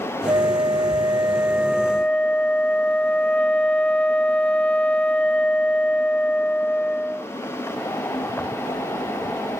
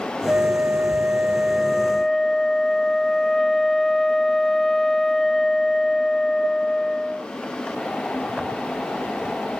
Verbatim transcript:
(no speech)